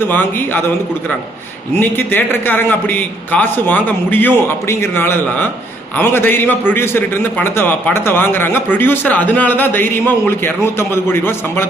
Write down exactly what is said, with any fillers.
வாங்கி அதை வந்து கொடுக்குறாங்க. இன்னைக்கு தேட்டருக்காரங்க அப்படி காசு வாங்க முடியும் அப்படிங்கிறனாலலாம் அவங்க தைரியமா ப்ரொடியூசர்கிட்ட இருந்து பணத்தை படத்தை வாங்குறாங்க. ப்ரொடியூசர் அதனால தான் தைரியமா உங்களுக்கு இருநூத்தி ஐம்பது கோடி ரூபாய் சம்பளத்தை